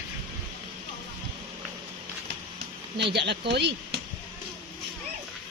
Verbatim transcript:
Này dạ là cối.